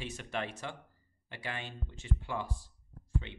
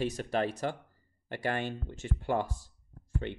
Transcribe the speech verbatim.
piece of data, again, which is plus three